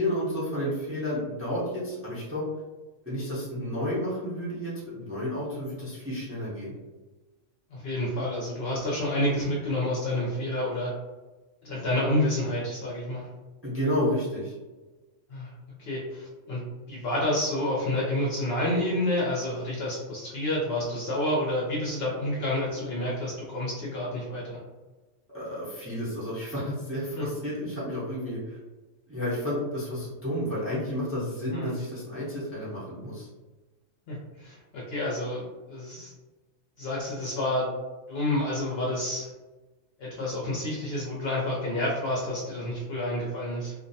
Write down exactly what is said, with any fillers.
Und so von den Fehlern dauert jetzt, aber ich glaube, wenn ich das neu machen würde jetzt mit 'nem neuen Auto, würde das viel schneller gehen. Auf jeden Fall. Also, du hast da schon einiges mitgenommen aus deinem Fehler oder de deiner Unwissenheit, sage ich mal. Genau, richtig. Ah, okay. Und wie war das so auf 'ner emotionalen Ebene? Also, hat dich das frustriert? Warst du sauer oder wie bist du damit umgegangen, als du gemerkt hast, du kommst hier grad nicht weiter? Äh, vieles. Also, ich war sehr Hm. frustriert. Ich habe mich auch irgendwie ja, ich fand, das war so dumm, weil eigentlich macht das Sinn, dass Mhm. ich das in Einzelteile machen muss. Okay, also, es sagst du, das war dumm. Also, war das etwas Offensichtliches, wo du einfach genervt warst, dass dir das nicht früher eingefallen ist?